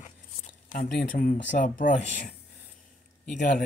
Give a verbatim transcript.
I'm thinking to myself, bro, you gotta